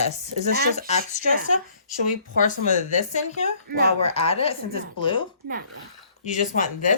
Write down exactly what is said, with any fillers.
this? Is this extra. just extra stuff? Should we pour some of this in here no. while we're at it since no. it's blue? No. You just want this?